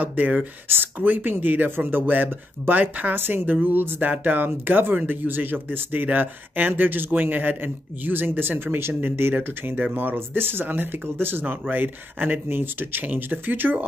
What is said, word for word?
out there scraping data from the web, bypassing the rules that um, govern the usage of this data, and they're just going ahead and using this information and data to train their models. This is unethical, this is not right, and it needs to change. The future